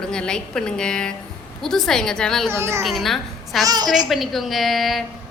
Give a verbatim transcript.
கொடுங்க, லைக் பண்ணுங்கள். புதுசாக எங்கள் சேனலுக்கு வந்திருக்கீங்கன்னா சப்ஸ்கிரைப் பண்ணிக்கோங்க.